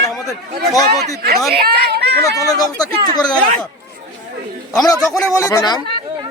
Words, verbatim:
আমাদের সভাপতি প্রধান কোনো জলের ব্যবস্থা কিচ্ছু করে দেয় না স্যার। আমরা যখনই বলি নাম